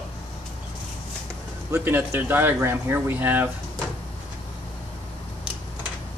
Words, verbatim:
Looking at their diagram here, we have